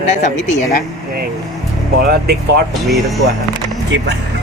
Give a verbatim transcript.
ได้สามมิตินะแม่งบอกแล้วดิกฟอสผมมีทั้งตัวคลิป